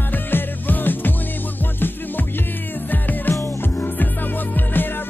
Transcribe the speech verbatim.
I'd let it run twenty with one, two, three more years at it on. Since I was one eight, I